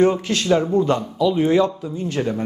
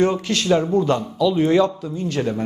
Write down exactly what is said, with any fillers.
Kişiler buradan alıyor, yaptığım incelemeler